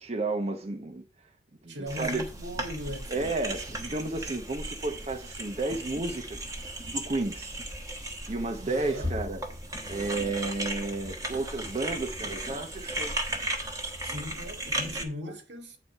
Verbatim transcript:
tirar umas... Tirar sabe? Um apoio, é. é, digamos assim, vamos supor que faça assim, dez músicas do Queens. E umas dez, cara, é, outras bandas, cara, já fechou. vinte músicas